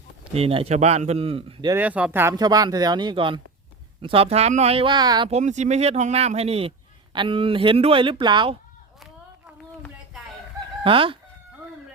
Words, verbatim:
นี่ไหนชาวบ้านเพิ่นเดี๋ยวเดี๋ยวสอบถามชาวบ้านแถวๆนี้ก่อนสอบถามหน่อยว่าผมสิไม่เฮ็ดห้องน้ำให้นี่อันเห็นด้วยหรือเปล่าฮะ